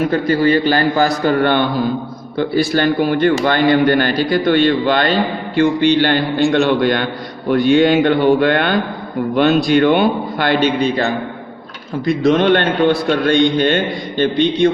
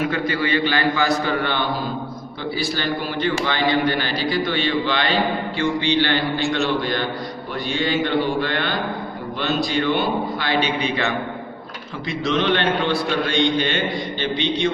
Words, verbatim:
करती हुई एक लाइन पास कर रहा हूँ, तो इस लाइन को मुझे वाई नेम देना है, ठीक है। तो ये Y Q P line angle हो गया और ये एंगल हो गया वन जीरो फाइव डिग्री का। अभी दोनों लाइन क्रॉस कर रही है, ये पी क्यू